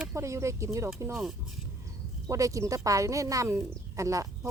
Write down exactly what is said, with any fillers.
พอได้อยู่ได้กินอยู่ดอกพี่น้องพอได้กินตะปลาอยู่ในน้ำอันละเพราะ